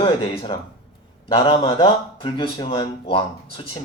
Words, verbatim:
돼, 이 사람. 나라마다 불교 수용한 왕, 수치